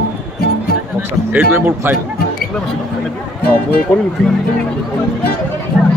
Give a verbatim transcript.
এইটোৱে মোৰ ফাইল। অঁ মই কৰিলোঁ।